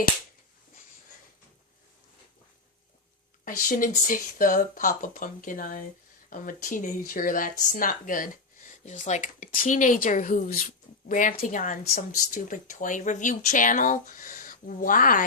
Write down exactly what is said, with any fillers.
I shouldn't say the Papa Pumpkin. I, I'm a teenager. That's not good. Just like a teenager who's ranting on some stupid toy review channel. Why?